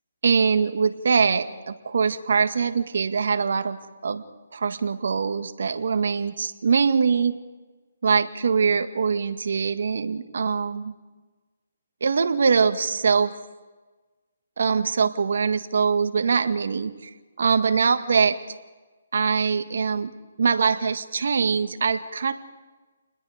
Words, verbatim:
And with that, of course, prior to having kids, I had a lot of of personal goals that were mains mainly, like, career-oriented and, um a little bit of self um, self-awareness goals, but not many. Um, but now that I am my life has changed, I kind